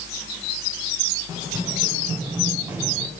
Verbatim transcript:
(no speech)